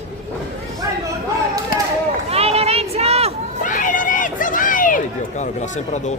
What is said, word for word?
Vai Lorenzo! Vai Lorenzo, vai! Vai Dio caro che l'ha sempre addosso.